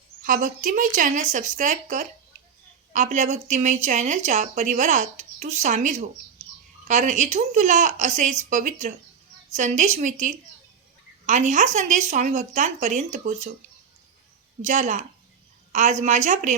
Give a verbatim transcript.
हा भक्तिमय channel subscribe कर. आपल्या भक्तिमय चॅनलच्या परिवारात तू सामील हो, कारण इथून तुला असेच पवित्र संदेश मिळतील आणि हा संदेश स्वामी भक्तांपर्यंत पोहोचव, ज्याला आज माझ्या प्रेम